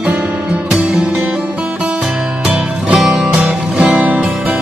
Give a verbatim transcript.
(no speech)